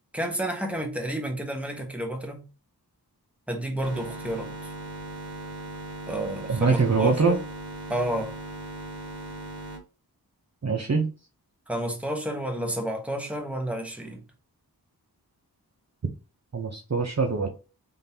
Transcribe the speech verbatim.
كام سنة حكمت تقريبا كده الملكة كليوباترا؟ هديك برضو اختيارات. آه الملكة كليوباترا. خمستاشر. اه ماشي. خمستاشر ولا سبعتاشر ولا عشرين؟ خمستاشر ولا